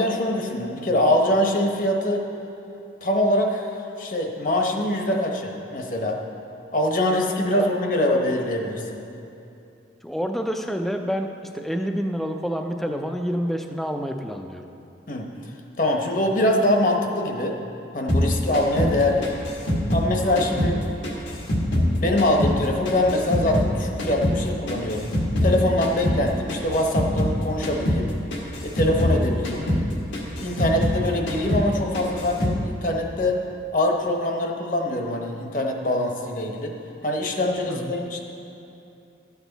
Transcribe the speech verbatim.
Sen şunu düşünün. Bir kere alacağın şeyin fiyatı tam olarak şey maaşının yüzde kaçı mesela. Alacağın riski biraz ona göre belirleyebilirsin. Orada da şöyle, ben işte elli bin liralık olan bir telefonu yirmi beş bine almayı planlıyorum. Hı. Tamam, şimdi o biraz daha mantıklı gibi. Hani bu riski almaya değer. Ama mesela şimdi benim aldığım telefon, ben mesela zaten düşük fiyatlı bir şey kullanıyorum. Telefondan beklentim işte WhatsApp'tan konuşabileyim, e, telefon edebileyim. İnternette böyle gireyim ama çok fazla zaten internette ağır programları kullanmıyorum hani internet bağlantısıyla ilgili. Hani işlemci hızını